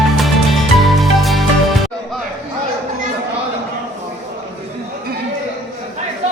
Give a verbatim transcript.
(no speech)